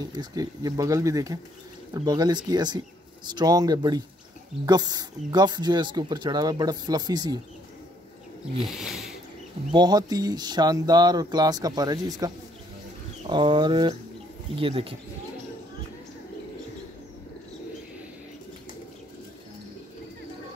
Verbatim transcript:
इसके ये बगल भी देखें, और बगल इसकी ऐसी स्ट्रॉन्ग है, बड़ी गफ गफ जो है इसके ऊपर चढ़ा हुआ है, बड़ा फ्लफी सी है। ये बहुत ही शानदार और क्लास का पर है जी इसका। और ये देखें,